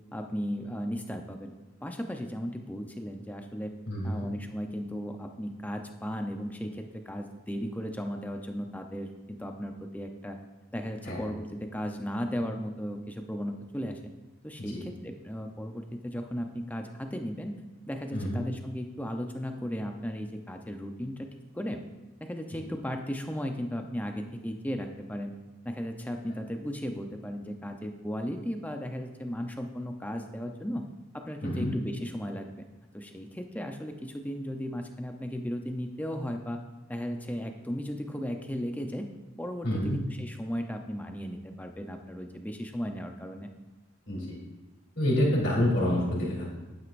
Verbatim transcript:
আপনি আ নিস্তার পাবেন। পাশাপাশি যেমনটি বলছিলেন যে আসলে আ হুম। অনেক সময় কিন্তু আপনি কাজ পান এবং সেই ক্ষেত্রে কাজ দেরি করে জমা দেওয়ার জন্য তাদের কিন্তু আপনার প্রতি একটা দেখা যাচ্ছে হ্যাঁ। পরবর্তীতে কাজ না দেওয়ার মতো কিছু প্রবণতা চলে আসে। তো সেই জি। ক্ষেত্রে আ পরবর্তীতে যখন আপনি কাজ হাতে নিবেন, দেখা যাচ্ছে হুম। তাদের সঙ্গে একটু আলোচনা করে আপনার এই যে কাজের রুটিনটা ঠিক করে, দেখা যাচ্ছে একটু বাড়তি সময় কিন্তু আপনি আগে থেকেই চেয়ে রাখতে পারেন। দেখা যাচ্ছে আপনি তাদের বুঝিয়ে বলতে পারেন যে কাজের কোয়ালিটি বা দেখা যাচ্ছে মানসম্পন্ন কাজ দেওয়ার জন্য আপনার কিন্তু হুম। একটু বেশি সময় লাগবে। তো সেই ক্ষেত্রে আসলে কিছুদিন যদি মাঝখানে আপনাকে বিরতি নিতেও হয় বা দেখা যাচ্ছে একদমই যদি খুব একঘেয়ে লেগে যায়, পরবর্তীতে হুম। কিন্তু সেই সময়টা আপনি মানিয়ে নিতে পারবেন আপনার ওই যে বেশি সময় নেওয়ার কারণে। জি। তো এটা একটা দারুণ পরামর্শ দিলেন আপনি।